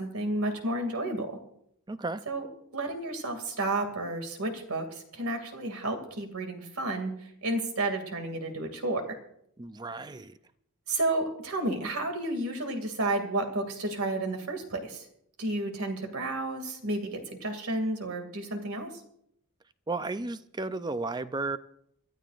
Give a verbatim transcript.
something much more enjoyable. Okay. So, letting yourself stop or switch books can actually help keep reading fun instead of turning it into a chore. Right. So, tell me, how do you usually decide what books to try out in the first place? Do you tend to browse, maybe get suggestions, or do something else? Well, I usually go to the library